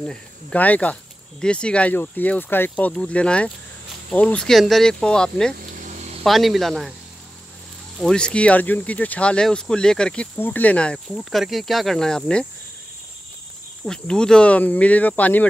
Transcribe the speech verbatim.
गाय का, देसी गाय जो होती है उसका एक पाव दूध लेना है और उसके अंदर एक पाव आपने पानी मिलाना है और इसकी अर्जुन की जो छाल है उसको ले करके कूट लेना है। कूट करके क्या करना है आपने, उस दूध मिले हुए पानी में